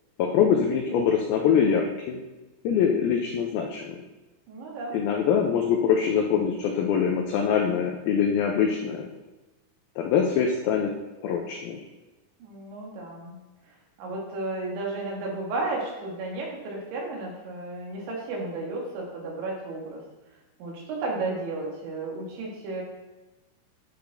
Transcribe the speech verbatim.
Попробуй заменить образ на более яркий или лично значимый. Ну да. Иногда мозгу проще запомнить что-то более эмоциональное или необычное. Тогда связь станет прочной. Ну да. А вот, э, даже иногда бывает, что для некоторых терминов, э, не совсем удается подобрать образ. Вот что тогда делать? Э, учить, э